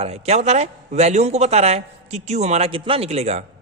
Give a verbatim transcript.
रहा है। क्या बता रहा है? वॉल्यूम को बता रहा है कि Q हमारा कितना निकलेगा।